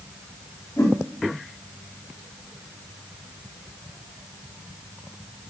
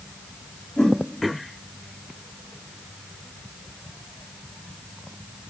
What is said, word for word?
(no speech)